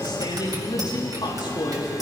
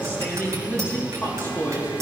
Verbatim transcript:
Standing in the tin pot spoils.